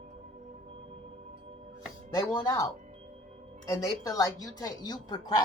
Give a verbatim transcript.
They want out. And they feel like you take you procrastinate.